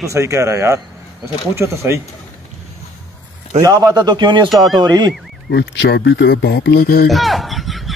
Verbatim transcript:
तू सही कह रहा है यार, वैसे पूछो तो सही क्या बात है, तो क्यों नहीं स्टार्ट हो रही? चाबी तेरा बाप लगाएगा।